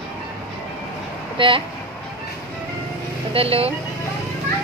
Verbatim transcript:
Udah? Udah lu?